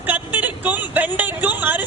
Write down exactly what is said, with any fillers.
கத்திரிக்கும் வெண்டைக்கும்